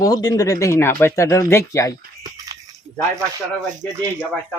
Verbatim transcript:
বহুত দিন ধরে দেখি না, বাচ্চাটা দেখি আই যাই বাচ্চাটা বাচ্চা দিয়ে বাচ্চা